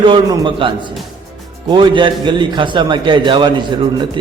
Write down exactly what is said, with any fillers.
રોડનું મકાન છે, કોઈ જાત ગલી ખાસામાં ક્યાંય જવાની જરૂર નથી.